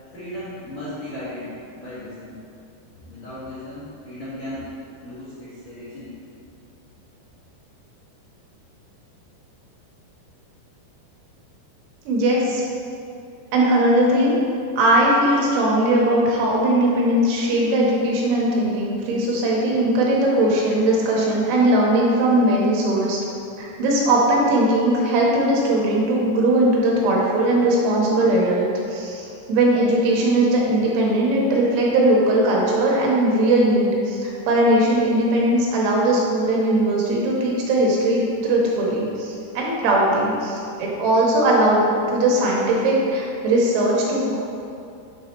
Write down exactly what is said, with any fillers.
Freedom must be guided by wisdom. Without wisdom, freedom can lose its direction. Yes, and another thing, I feel strongly about how the independence shaped education and thinking. Free society encourage the question, discussion, and learning from many sources. This open thinking helped the student to grow into the thoughtful and responsible adult. When education is the independent, it reflects the local culture and real need. For a nation, independence allows the school and university to teach the history truthfully and proudly. It also allows to the scientific research to